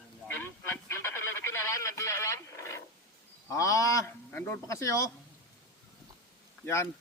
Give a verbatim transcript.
Yung kasi na kinalan, nagdilaan? Ah, nandun pa kasi oh. Yan,